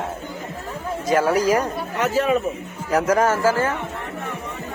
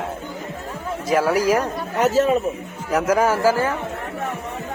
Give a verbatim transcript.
జల్లలు ఎంతనా ఎంతనా